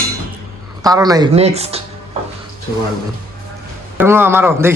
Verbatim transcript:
তারও নাই নেক্সট আমারও দেখ